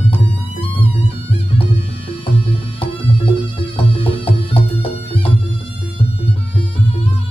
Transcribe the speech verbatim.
(no speech)